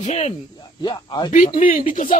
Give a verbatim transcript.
friend. Yeah, I, beat I, me because I